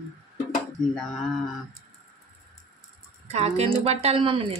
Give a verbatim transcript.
కాకెందుకు పట్టాలి మమ్మీ?